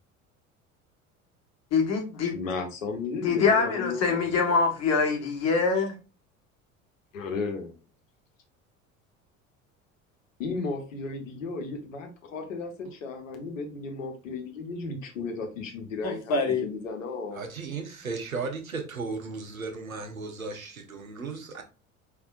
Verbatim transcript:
دیدی دی... مهسا میدید دیدی امیر حسین میگه مافیایی دیگه. آره این مافیایی دیگه یه وقت کارت دست شهروندی بهت میگه مافیایی دیگه یه جوری کونه تاتیش میگیره این طرفی که میزنه. حاجی این فشاری که تو روز رو من گذاشتید اون روز